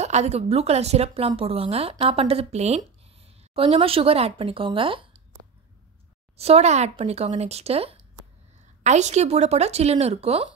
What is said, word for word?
அதுக்கு blue colour சிரப்லாம் போடுவாங்க. நான் பண்ணுறது பிளெயின். கொஞ்சமாக சுகர் ஆட் பண்ணிக்கோங்க. சோடா ஆட் பண்ணிக்கோங்க. நெக்ஸ்ட்டு ஐஸ் கியூப் கூட போட சில்லுன்னு இருக்கும்.